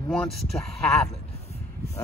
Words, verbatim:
wants to have it.